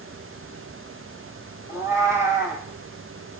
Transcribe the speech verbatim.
(no speech)